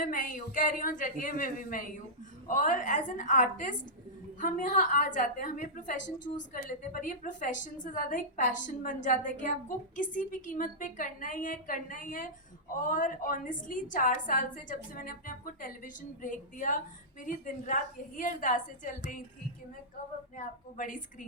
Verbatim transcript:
मैं ही हूँ, carry on Jatiya में भी मैं ही हूँ। और एज एन आर्टिस्ट हम यहाँ आ जाते हैं, हम ये प्रोफेशन चूज कर लेते हैं, पर ये प्रोफेशन से ज़्यादा एक पैशन बन जाता है कि आपको किसी भी कीमत पे करना ही है करना ही है। और ऑनेस्टली चार साल से जब से मैंने अपने आप को टेलीविज़न ब्रेक दिया, मेरी दिन रात यही अरदासें चल रही थी कि मैं कब अपने आप को बड़ी स्क्रीन